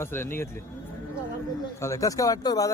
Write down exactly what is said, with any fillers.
रननी घेतली. कसं काय वाटतं बाजार?